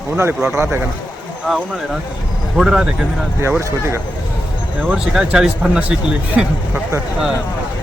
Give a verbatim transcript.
उन्हाळी प्लॉट राहते का ना? हा उन्हाळी राहते, थोडं राहते, कमी राहते. यावर्षी होते का? यावर्षी काय चाळीस पन्नास शिकले फक्त.